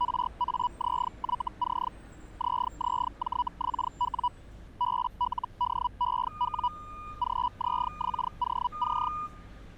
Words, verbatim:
(no speech)